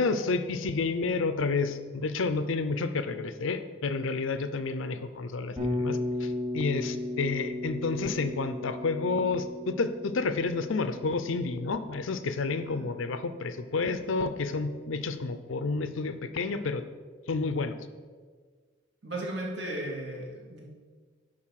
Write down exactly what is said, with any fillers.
Soy P C gamer otra vez. De hecho, no tiene mucho que regresé, pero en realidad yo también manejo consolas y demás. Y este, entonces en cuanto a juegos, tú te, tú te refieres más como a los juegos indie, ¿no? A esos que salen como de bajo presupuesto, que son hechos como por un estudio pequeño, pero son muy buenos. Básicamente,